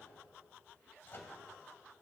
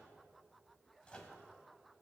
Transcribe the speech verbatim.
(no speech)